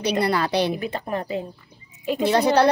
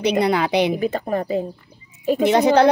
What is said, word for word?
Tignan natin. Ibitak natin. Eh, hindi kasi talaga